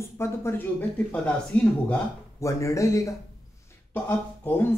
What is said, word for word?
उस पद पर जो व्यक्ति पदासीन होगा वह निर्णय लेगा। तो अब कौन